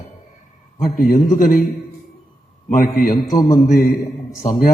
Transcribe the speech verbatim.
but ఎందుకని మనకి ఎంతోమంది సమయాన్ని